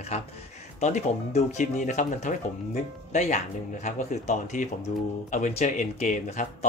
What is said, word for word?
นะครับตอนที่ผมดูคลิปนี้นะครับมันทำให้ผมนึกได้อย่างหนึ่งนะครับก็คือตอนที่ผมดู Avengers Endgame นะครับ